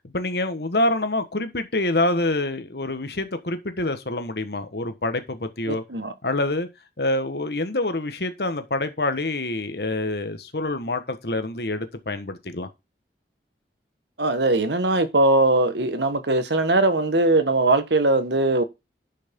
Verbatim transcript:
இப்ப நீங்க உதாரணமா குறிப்பிட்டு ஏதாவது ஒரு விஷயத்த குறிப்பிட்டு இத சொல்ல முடியுமா? ஒரு படைப்ப பத்தியோ, நிச்சயமா. அல்லது அ ஒ எந்த ஒரு விஷயத்த அந்த படைப்பாளி அ சூழல் மாற்றத்திலிருந்து எடுத்து பயன்படுத்திக்கலாம்? ஆ அது என்னன்னா, இப்போ இ நமக்கு சில நேரம் வந்து நம்ம வாழ்க்கையில வந்து